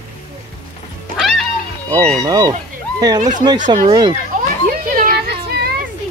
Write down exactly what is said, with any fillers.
Oh no. Hang on, let's make some room.